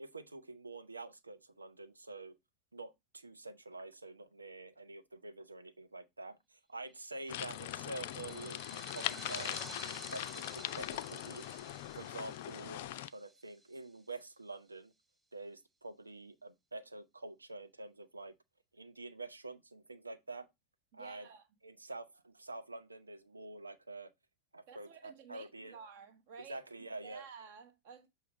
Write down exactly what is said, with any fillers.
If we're talking more on the outskirts of London, so not too centralised, so not near any of the rivers or anything like that, I'd say that but I think in West London, there's probably a better culture in terms of like Indian restaurants and things like that. Yeah. And in South South London, there's more like a Afro, That's where the Jamaicans are, right? Exactly. Yeah. Yeah. Yeah. Uh,